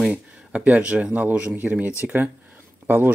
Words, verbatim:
Мы опять же наложим герметика. Положим